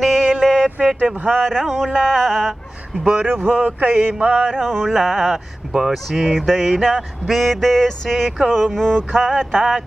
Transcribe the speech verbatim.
नीले पेट भरौला बरु भोकै मरौला बसिँदैन विदेशीको मुख ताक